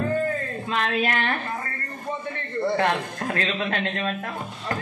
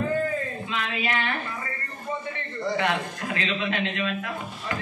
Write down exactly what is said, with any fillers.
మావయ్య కర్రీ రూపొద్దు నీకు కర్రీ రూపొద్దు అన్ని చేయమంటావు